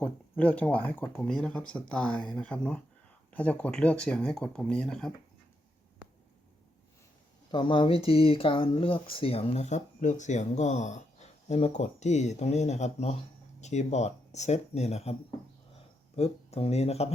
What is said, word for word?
กดเลือกจังหวะให้กดปุ่มนี้นะครับสไตล์นะครับเนาะถ้าจะกดเลือกเสียงให้กดปุ่มนี้นะครับต่อมาวิธีการเลือกเสียงนะครับเลือกเสียงก็ให้มากดที่ตรงนี้นะครับเนาะคีย์บอร์ดเซตนี่นะครับปึ๊บตรงนี้นะครับ